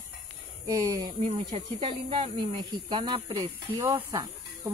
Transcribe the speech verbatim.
Eh, mi muchachita linda, mi mexicana preciosa.